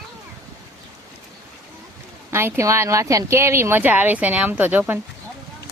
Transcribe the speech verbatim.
અહીંથી માન માથે કેવી મજા આવે છે ને આમ તો જો પણ